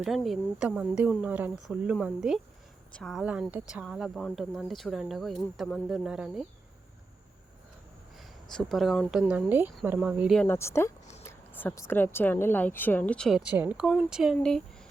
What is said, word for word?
చూడండి ఎంతమంది ఉన్నారని, ఫుల్ మంది, చాలా అంటే చాలా బాగుంటుందండి. చూడండి ఎంతమంది ఉన్నారని, సూపర్గా ఉంటుందండి. మరి మా వీడియో నచ్చితే సబ్స్క్రైబ్ చేయండి, లైక్ చేయండి, షేర్ చేయండి, కామెంట్ చేయండి.